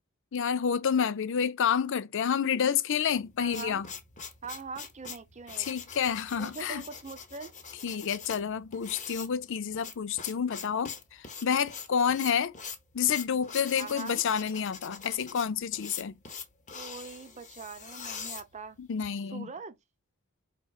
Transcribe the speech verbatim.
यार हो तो मैं भी रही हूँ। एक काम करते हैं, हम रिडल्स खेलें, हाँ हाँ। पहेलियाँ। हाँ हाँ, क्यों नहीं क्यों नहीं। ठीक है हाँ। पूछो तुम कुछ मुझसे। ठीक है चलो, मैं पूछती हूँ, कुछ इजी सा पूछती हूँ, बताओ। वह कौन है जिसे डूबते देख हाँ कोई हाँ। बचाने नहीं आता, ऐसी कौन सी चीज है? कोई बचाने नहीं आता। नहीं। सूरज।